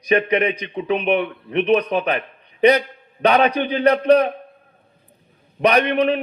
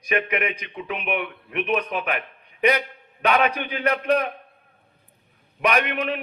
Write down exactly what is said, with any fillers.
शेतकऱ्याची कुटुंब उद्ध्वस्त होत आहेत. एक धाराशिव जिल्ह्यातलं बावी म्हणून